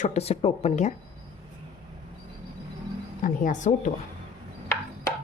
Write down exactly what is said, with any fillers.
छोटंसं टोपण घ्या आणि हे असं उठवा.